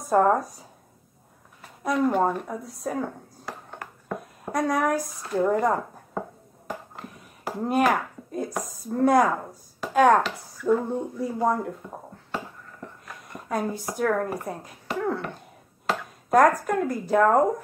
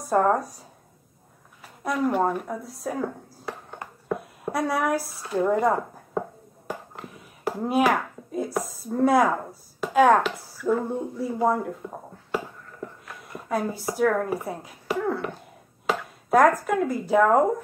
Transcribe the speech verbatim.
sauce and one of the cinnamons. And then I stir it up. Now, it smells absolutely wonderful. And you stir and you think, hmm, that's going to be dough?